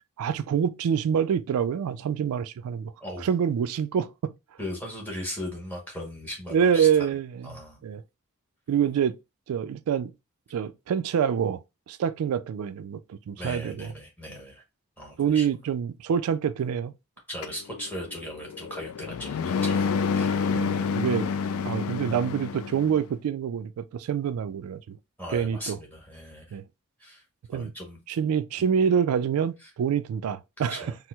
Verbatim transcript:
아주 고급진 신발도 있더라고요. 한 삼십만 원씩 하는 거. 어우, 그런 걸 못 신고. 그 선수들이 쓰는 막 그런 예, 신발과 비슷한. 예, 아, 예. 예. 그리고 이제 저 일단 저 팬츠하고 스타킹 같은 거 이런 것도 좀 사야 되고 네네네. 네. 어, 돈이 그러시구나. 좀 솔찬게 드네요. 그쵸. 스포츠웨어 쪽이 아무래도 좀 가격대가 좀 있죠. 그게 아 근데 남들이 또 좋은 거 입고 뛰는 거 보니까 또 샘도 나고 그래가지고 아, 예, 괜히 또 맞습니다. 예. 예. 저는 하여튼 좀, 취미 취미를 가지면 돈이 든다. 그쵸.